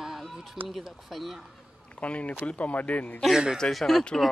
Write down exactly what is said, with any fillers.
vitu mingi za kufanyia. Kwani ni kulipa madeni? Ndio itaisha na tu